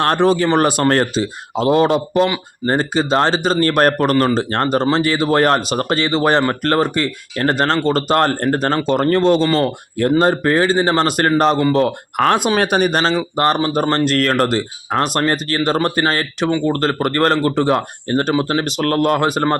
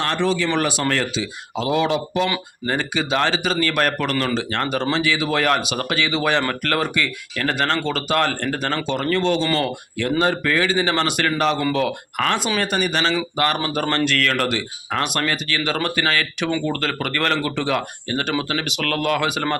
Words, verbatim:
ആരോഗ്യമുള്ള സമയത്ത്, അതോടൊപ്പം നിനക്ക് ദാരിദ്ര്യം നീ ഭയപ്പെടുന്നുണ്ട്. ഞാൻ ധർമ്മം ചെയ്തു പോയാൽ, സദഖ ചെയ്തു പോയാൽ മറ്റുള്ളവർക്ക് എൻ്റെ ധനം കൊടുത്താൽ എൻ്റെ ധനം കുറഞ്ഞു പോകുമോ എന്നൊരു പേടി നിൻ്റെ മനസ്സിലുണ്ടാകുമ്പോൾ ആ സമയത്ത് നീ ധനം ധർമ്മം ധർമ്മം ചെയ്യേണ്ടത്. ആ സമയത്ത് ചെയ്യുന്ന ധർമ്മത്തിന് ഏറ്റവും കൂടുതൽ പ്രതിഫലം കിട്ടുക. എന്നിട്ട് മുത്തനബി സല്ലല്ലാഹു അലൈഹി വസല്ലം